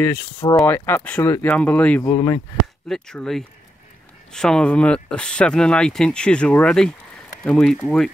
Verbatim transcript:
is fry, absolutely unbelievable. I mean, literally, some of them are seven and eight inches already, and we we